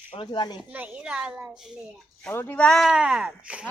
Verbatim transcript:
પરોઠી વાલી નહીં રાલે લે પરોઠી વાર